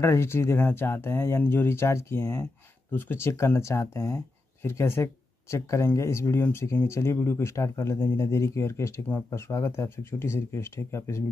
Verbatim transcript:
History देखना चाहते हैं, यानी जो रिचार्ज किए हैं तो उसको चेक करना चाहते हैं, फिर कैसे चेक करेंगे इस वीडियो में सीखेंगे। चलिए वीडियो को स्टार्ट कर लेते हैं बिना देरी के। और रिक्वेस्ट है कि आपका स्वागत है। आपसे छोटी सी रिक्वेस्ट है कि आप इस